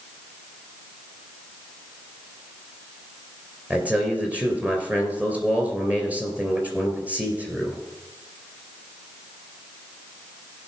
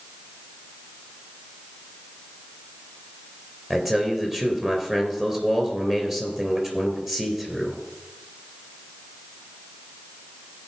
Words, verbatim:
I tell you the truth, my friends, those walls were made of something which one could see through.